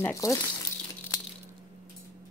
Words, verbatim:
necklace.